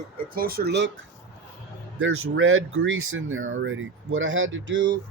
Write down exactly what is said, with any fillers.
a closer look, there's red grease in there already. What I had to do